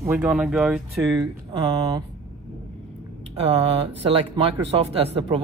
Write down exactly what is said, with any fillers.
we're gonna go to uh, uh, select Microsoft as the provider.